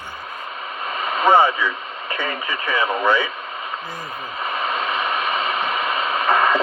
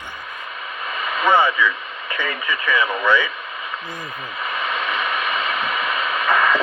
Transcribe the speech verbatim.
Roger. Change the channel, right? Beautiful.